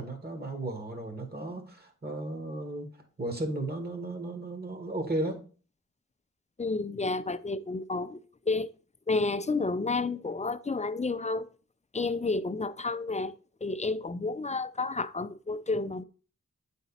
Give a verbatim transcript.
nó có bao gò rồi nó có uh, vệ sinh rồi nó nó nó nó nó, nó ok lắm. Ừ, dạ vậy thì cũng ổn. Ok. Mà số lượng nam của chú anh nhiều không? Em thì cũng độc thân mà, thì em cũng muốn uh, có học ở một môi trường mà